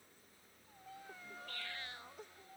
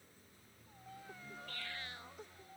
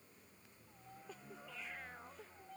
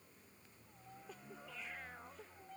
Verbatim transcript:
(no speech)